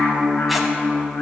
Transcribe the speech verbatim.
(no speech)